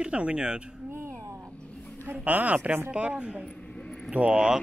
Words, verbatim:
Теперь там гоняют? Нет. А, прям в парк? Да.